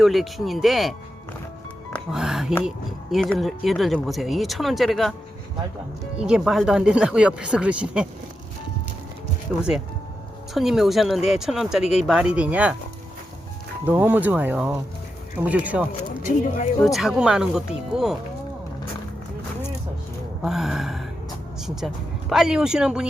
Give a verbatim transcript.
렉신인데 와, 이 얘들, 얘들 좀 보세요. 이 천 원짜리가 이게 말도 안 된다고 옆에서 그러시네. 여보세요. 손님이 오셨는데 천 원짜리가 말이 되냐? 너무 좋아요. 너무 좋죠. 요 자구 많은 것도 있고. 와, 진짜 빨리 오시는 분이